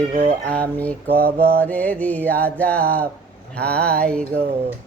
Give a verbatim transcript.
আমি কবরেরই আযাব হাই গো